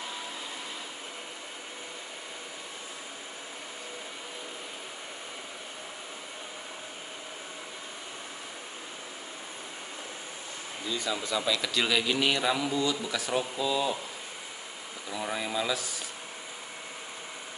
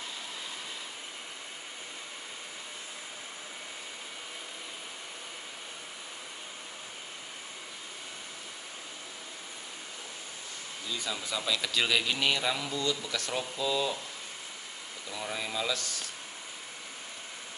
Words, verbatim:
Jadi sampah-sampah yang kecil kayak gini, rambut, bekas rokok, buat orang-orang yang malas